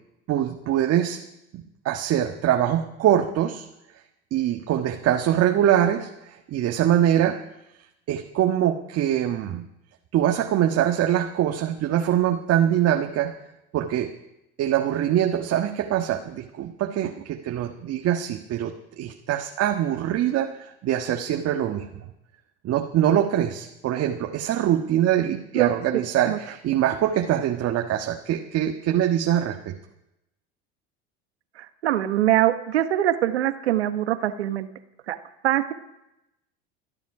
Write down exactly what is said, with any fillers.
pu- puedes hacer trabajos cortos y con descansos regulares, y de esa manera es como que mm, tú vas a comenzar a hacer las cosas de una forma tan dinámica, porque el aburrimiento, ¿sabes qué pasa? Disculpa que, que te lo diga así, pero estás aburrida de hacer siempre lo mismo. ¿No, no lo crees? Por ejemplo, esa rutina de limpiar, No, sí, organizar, no. y más porque estás dentro de la casa. ¿Qué, qué, qué me dices al respecto? No, me me abu yo soy de las personas que me aburro fácilmente, o sea, fácil